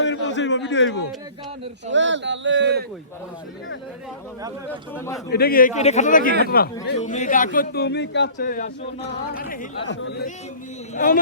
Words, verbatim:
এটা কি এটা খাতা নাকি খাতা তুমি ডাকো তুমি কাছে আসো না আসলে তুমি